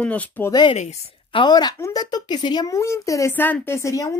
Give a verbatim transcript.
unos poderes. Ahora, un dato que sería muy interesante sería un